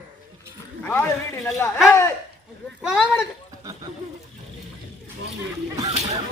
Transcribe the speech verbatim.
ஆளு வீடு நல்லா